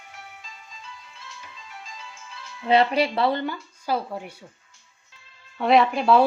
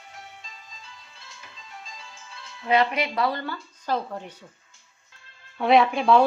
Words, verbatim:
હવે આપણે એક બાઉલમાં સર્વ કરીશું. હવે આપણે બાઉલ